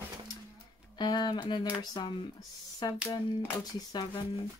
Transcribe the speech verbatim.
Um, and then there are some seven, O T seven